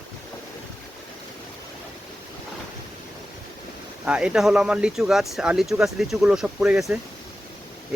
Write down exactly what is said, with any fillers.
এটা হলো আমার লিচু গাছ, আর লিচু গাছ লিচুগুলো সব পড়ে গেছে।